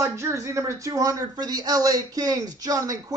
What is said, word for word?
Jersey number two hundred for the L A Kings, Jonathan Quick.